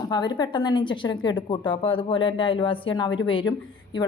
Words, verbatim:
അപ്പോൾ അവർ പെട്ടെന്ന് തന്നെ ഇഞ്ചക്ഷനൊക്കെ എടുക്കും കേട്ടോ. അപ്പോൾ അതുപോലെ എൻ്റെ അയൽവാസിയാണ്, അവർ വരും ഇവൾ